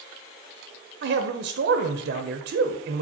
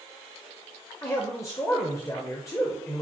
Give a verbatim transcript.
We have little storerooms down there too, in